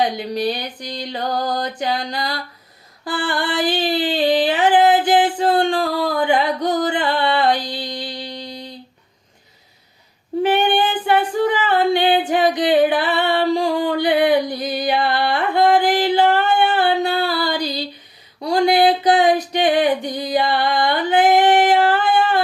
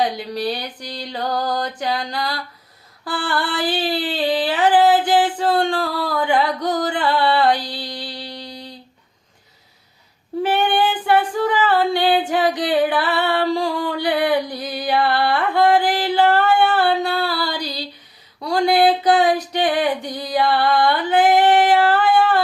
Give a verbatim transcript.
में लोचन आई अरज सुनो रघुराई। मेरे ससुरा ने झगड़ा मोल लिया, हरि लाया नारी उन्हें कष्ट दिया।